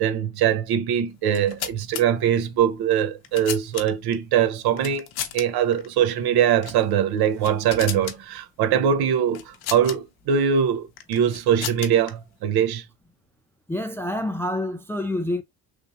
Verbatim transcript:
then ChatGPT, uh, Instagram, Facebook, uh, uh, so, Twitter, so many uh, other social media apps are there, like WhatsApp and all. What about you? How do you use social media, Aglesh? Yes, I am also using